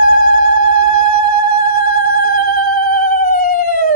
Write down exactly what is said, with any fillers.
(no speech)